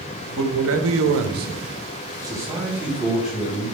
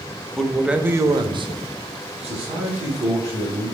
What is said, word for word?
But whatever your answer, society thought you